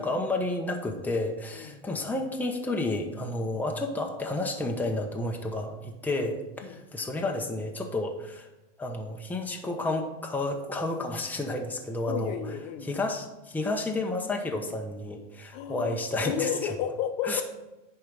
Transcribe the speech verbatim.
あんまりなくて、でも最近一人、あの、あ、ちょっと会って話してみたいなと思う人がいて、で、それがですね、ちょっと、あの、品種を買う、買う、買うかもしれないんですけど、あの、東、東出昌大さんにお会いしたいんですけど、